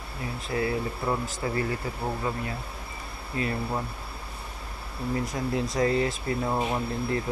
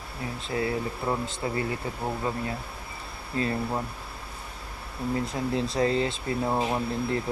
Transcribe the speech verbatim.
Yan sa electron stability program niya. Yun yung minsan din sa E S P na kuwan din dito.